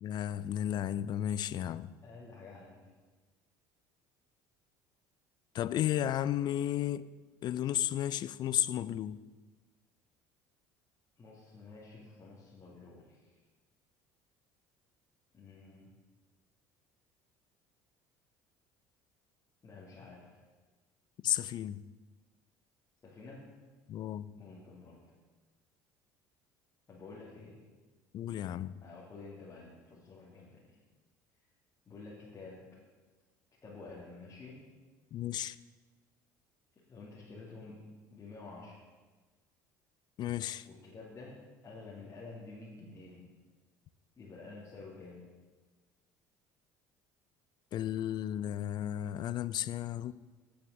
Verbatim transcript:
يا ابن اللعيبة ماشي يا عم. اقل حاجه عندي. طب ايه يا عمي اللي نصه ناشف ونصه مبلول؟ نص ناشف ونص مبلول. مم. ده مش عارف. السفينة. سفينه. اه. ممكن برضه. طب بقول لك ايه. قول يا عم. اه، خد انت بقى الفزوره الجامده دي. بقول لك كتاب. كتاب وقلم ماشي. ماشي. لو انت اشتريتهم بمية وعشرة، ماشي. والكتاب ده اغلى من القلم بمية جنيه، يبقى القلم سعره كام؟ القلم سعره